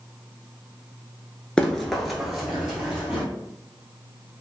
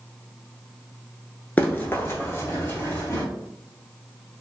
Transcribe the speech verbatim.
(no speech)